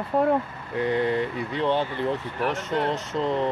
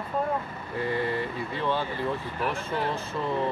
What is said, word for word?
χώρο. Ε, οι δύο Άγγλοι όχι τόσο όσο